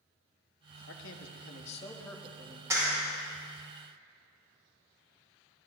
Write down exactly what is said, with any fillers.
Our camp is becoming so perfect.